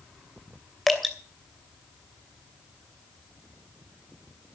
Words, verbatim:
(no speech)